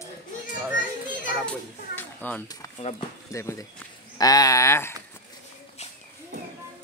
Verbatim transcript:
Kon. Deh, deh. Ah.